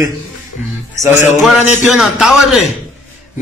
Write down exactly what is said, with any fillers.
Sa pora ne piona tawa be.